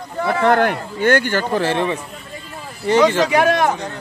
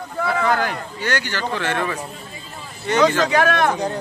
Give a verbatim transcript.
अठारह एक ही झटको हेऱ्यो बस एक ही झटको